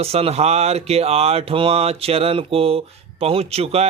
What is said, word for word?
संहार के आठवां चरण को पहुंच चुका